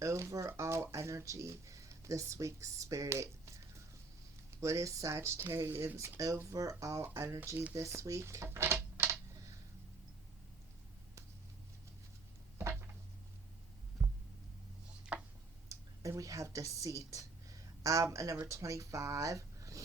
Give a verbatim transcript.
overall energy this week, Spirit? What is Sagittarians' overall energy this week? And we have deceit. Um, and number twenty-five,